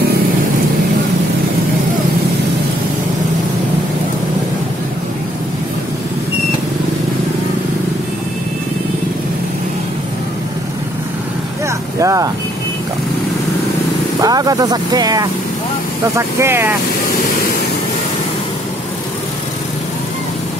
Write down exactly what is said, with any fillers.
Ya. Bago sasakyan. Sasakyan.